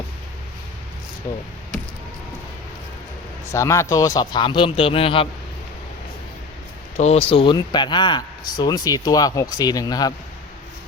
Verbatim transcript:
สามารถโทรสอบถามเพิ่มเติมได้นะครับโทรศูนย์ แปด ห้า ศูนย์ สี่ ตัวหก สี่ หนึ่งนะครับ